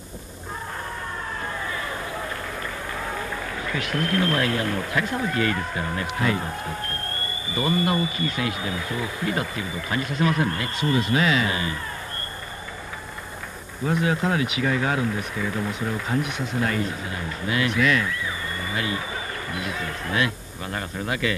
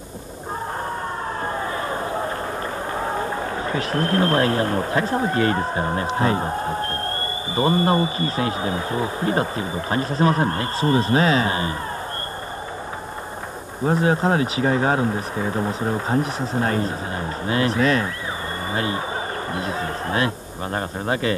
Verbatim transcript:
しかし鈴木の場合、あの体さばきがいいですからね、はい、どんな大きい選手でもそう不利だっていうことを感じさせませんね。そうですね、はい、上背はかなり違いがあるんですけれども、それを感じさせない感じさせないですね。ですね、やはり技術ですね。技がそれだけ